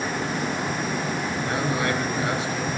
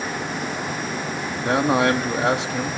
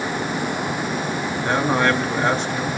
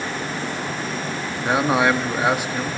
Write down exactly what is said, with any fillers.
I don't know, I'm asking.